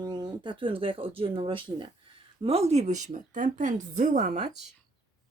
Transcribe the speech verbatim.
traktując go jako oddzielną roślinę. Moglibyśmy ten pęd wyłamać